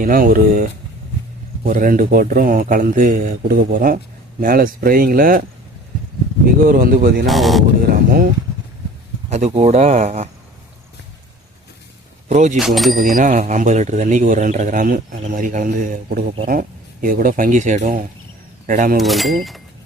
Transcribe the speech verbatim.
ஏன்னா ஒரு ஒரு ரெண்டு குவார்ட்டரும் கலந்து கொடுக்க போகிறோம். மேலே ஸ்ப்ரேயிங்கில் விகோர் வந்து பார்த்திங்கன்னா ஒரு ஒரு கிராமும், அது கூட ப்ரோஜிப் வந்து பார்த்திங்கன்னா ஐம்பது லிட்டர் தண்ணிக்கு ஒரு ரெண்டரை கிராமு அந்த மாதிரி கலந்து கொடுக்க போகிறோம். இது கூட ஃபங்கி சைடும் ரெடாமல் போல்டு